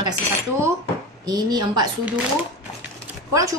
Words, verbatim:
kasih satu. Ini empat sudu. Korang cuba